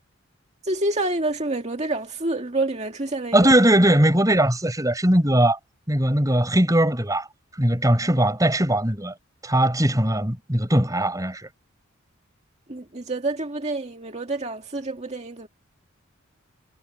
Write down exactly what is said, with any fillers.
最新上映的是《美国队长四》，如果里面出现了一啊，个对对对，美国队长四是的，是那个那个那个黑哥们对吧？那个长翅膀带翅膀那个，他继承了那个盾牌啊，好像是。你你觉得这部电影《美国队长四》这部电影怎么？